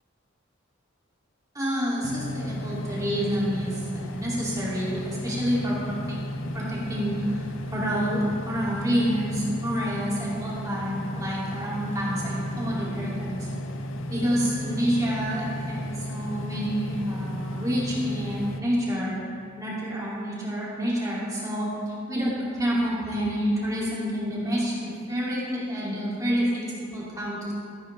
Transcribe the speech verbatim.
Uh, sustainable tourism is uh, necessary, especially for protect, protecting coral, coral reefs, forests, and wildlife like orangutans and Komodo dragons. Because Indonesia has so many uh, rich in nature, nature, uh, nature, nature. So without careful planning, tourism can damage the very, uh, the very things people come to